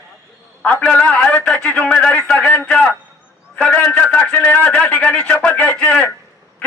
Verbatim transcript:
आपल्याला आहे त्याची जिम्मेदारी सगळ्यांच्या सगळ्यांच्या साक्षीने या ठिकाणी शपथ घ्यायची आहे